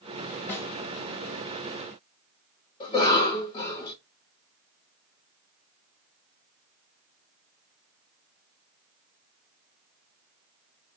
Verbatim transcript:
(no speech)